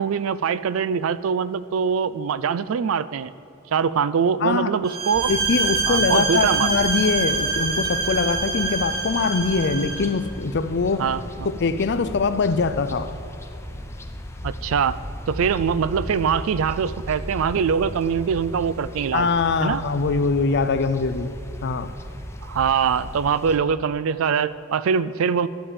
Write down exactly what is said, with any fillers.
Movie में fight करते दिखाते तो मतलब तो वो जान से थोड़ी मारते हैं शाहरुख खान को, वो वो मतलब उसको देखिए उसको लगा था मार दिए, उनको सबको लगा था कि इनके बाप को मार दिए है, लेकिन उस, जब वो हाँ। उसको फेंके ना तो उसका बाप बच जाता था। अच्छा तो फिर मतलब फिर वहाँ की जहाँ पे उसको फेंकते हैं वहाँ की लोकल कम्युनिटीज उनका वो करती हैं इलाज, है ना? वही वही याद आ गया मुझे भी। हाँ हाँ तो वहाँ पे लोकल कम्युनिटीज का और फिर फिर वो